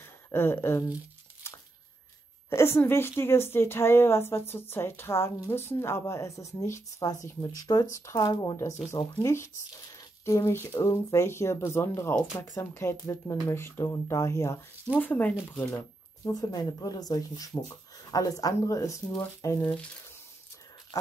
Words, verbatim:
Äh, ähm, ist ein wichtiges Detail, was wir zurzeit tragen müssen, aber es ist nichts, was ich mit Stolz trage und es ist auch nichts, dem ich irgendwelche besondere Aufmerksamkeit widmen möchte und daher nur für meine Brille. Nur für meine Brille solchen Schmuck. Alles andere ist nur eine